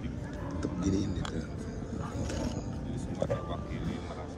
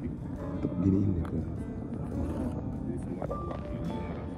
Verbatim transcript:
Giniin gitu.